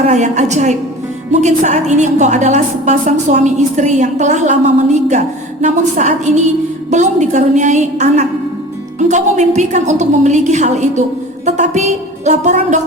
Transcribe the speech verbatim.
yang ajaib. Mungkin saat ini engkau adalah sepasang suami istri yang telah lama menikah, namun saat ini belum dikaruniai anak. Engkau memimpikan untuk memiliki hal itu, tetapi laporan dokter